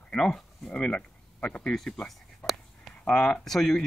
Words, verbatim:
you know, I mean like like a P V C plastic. Uh, so you